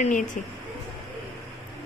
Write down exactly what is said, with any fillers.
নিয়েছি।